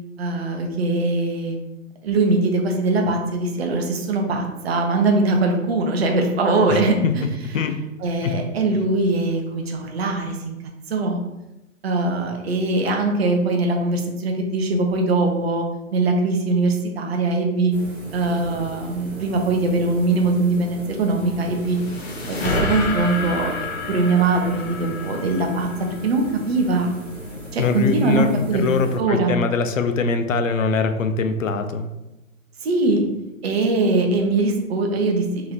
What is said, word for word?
uhm, che lui mi diede quasi della pazza, io dissi: "Allora se sono pazza mandami da qualcuno, ceh per favore". Ehm, e lui, ehm, cominciò a urlare, si incazzò, uhm, e anche poi nella conversazione che ti dicevo poi dopo, nella crisi universitaria ebbi uhm, prima poi di avere un minimo di indipendenza economica, ebbi, ehm, questo confronto e pure mia madre mi diede un po' della pazza perché non capiva, ceh Non riu continua a non non per capire loro proprio il tuttora. tema della salute mentale non era contemplato. Sì, e e mi rispo e io dissi